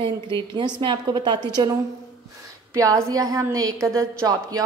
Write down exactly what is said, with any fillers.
Ingredients मैं आपको बताती चलूँ। प्याज लिया है हमने एक अदद चॉप किया